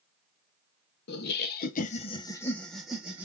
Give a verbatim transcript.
(no speech)